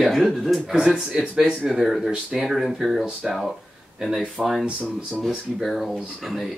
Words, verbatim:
Yeah. Good to do. Because right. it's it's basically their their standard imperial stout, and they find some some whiskey barrels and they